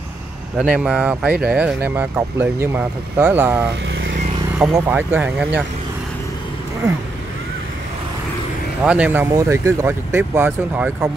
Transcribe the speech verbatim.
Để anh em thấy rẻ anh em cọc liền, nhưng mà thực tế là không có phải cửa hàng em nha. Đó, anh em nào mua thì cứ gọi trực tiếp qua số điện thoại không